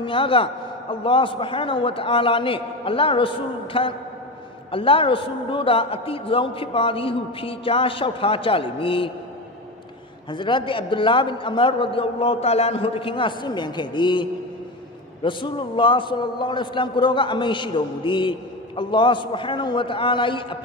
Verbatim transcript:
Yaga Allah subhanahu wa ta'ala ne Allah Rasul Tan Allah Rasul Doda Ati Zong Pipadi who Pija Shauta Jalimi Hazrat Abdullah bin Amr radiallahu ta'ala who the king Asim Yankedi Rasulullah sallallahu alaihi wasallam Kuroga Ameshido Mudi Allah subhanahu wa ta'ala